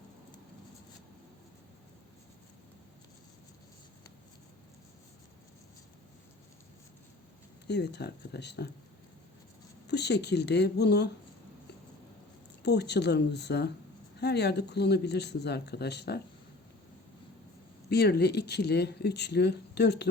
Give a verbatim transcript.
Evet arkadaşlar. Bu şekilde bunu bohçalarınıza, her yerde kullanabilirsiniz arkadaşlar. Birli, ikili, üçlü, dörtlü